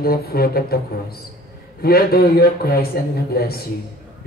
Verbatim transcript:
the fruit of the cross. We adore your Christ and we bless you.